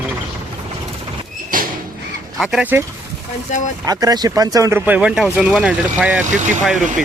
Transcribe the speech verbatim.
अकराशे पंचावन्न अकराशे पंचावन्न रुपये one thousand one hundred five fifty five rupees